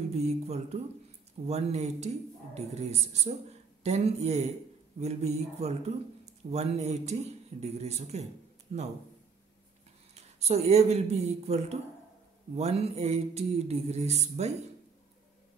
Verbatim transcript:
will be equal to one hundred eighty degrees. So ten A will be equal to one hundred eighty degrees. Okay, now so A will be equal to one hundred eighty degrees by